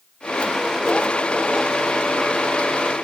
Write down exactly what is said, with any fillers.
(no speech)